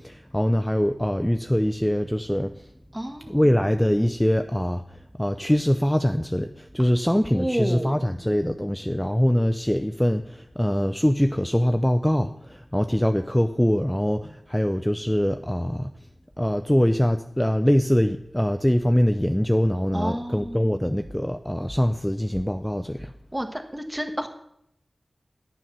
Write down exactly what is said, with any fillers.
然后呢还有呃预测一些就是未来的一些啊呃, 呃趋势发展之类，就是商品的趋势发展之类的东西，然后呢写一份呃数据可视化的报告，然后提交给客户，然后还有就是啊 呃, 呃做一下呃类似的呃这一方面的研究，然后呢、哦、跟跟我的那个呃上司进行报告这样。哇，那那真哦。